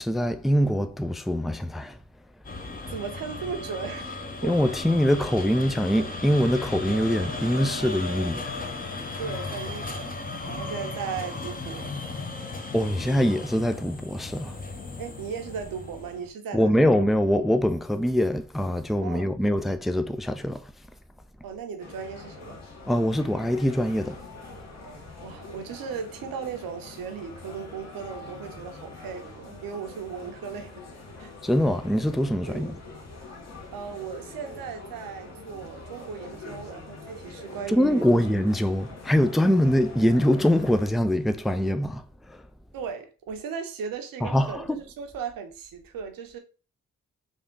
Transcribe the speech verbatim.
是在英国读书吗？现在？怎么猜得这么准？因为我听你的口音，你讲英英文的口音有点英式的英语。对，我现在在读博。哦，你现在也是在读博士啊？哎，你也是在读博吗？你是在？我没有没有，我我本科毕业啊、呃、就没有、哦、没有再接着读下去了。哦，那你的专业是什么？啊、呃，我是读 I T 专业的。哇，我就是听到那种学理科跟工科的，我都会觉得好佩服，因为我是文科类的。真的吗？你是读什么专业？呃，我现在在做中国研究，然后具体是关于中国研究，还有专门的研究中国的这样的一个专业吗？对，我现在学的是一个，啊、就是说出来很奇特，就是